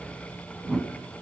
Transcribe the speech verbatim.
(no speech)